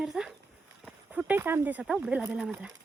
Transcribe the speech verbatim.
हेर्दा खुट्टै काम्दैछ त हौ बेला बेलामा त।